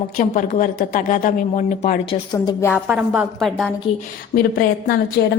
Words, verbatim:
ముఖ్యం పొరుగు వారితో తగాదా మీ మూడ్ని పాడు చేస్తుంది. వ్యాపారం బాగుపడడానికి మీరు ప్రయత్నాలు చేయడం